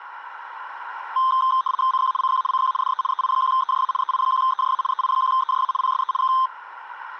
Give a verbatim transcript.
(no speech)